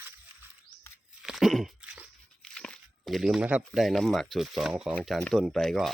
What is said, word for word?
อย่าลืมนะครับได้น้ำหมักสูตรสองของอาจารย์ต้นไปก็